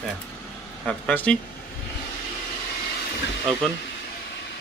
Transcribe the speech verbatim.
Yeah. Have capacity. Open.